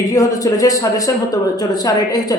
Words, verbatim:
কি হতে চলেছে? সাজেশন হতে চলেছে, আর এটাই হচ্ছে